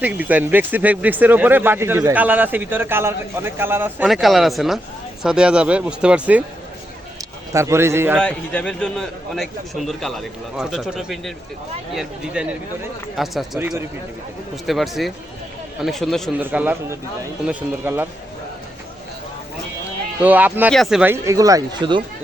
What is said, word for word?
ঠিক ডিজাইন বেক্সি ফেব্রিক্সের উপরে বাটিক ডিজাইন কালার আছে ভিতরে কালার অনেক কালার আছে অনেক কালার আছে না সা দেয়া যাবে বুঝতে পারছি তারপরে যে হিজাবের জন্য অনেক সুন্দর কালার এগুলো ছোট ছোট প্রিন্টের এর ডিজাইনের ভিতরে আচ্ছা আচ্ছা গরি গরি প্রিন্টের ভিতরে বুঝতে পারছি অনেক সুন্দর সুন্দর কালার সুন্দর ডিজাইন সুন্দর সুন্দর কালার তো আপনার কি আছে ভাই এগুলাই শুধু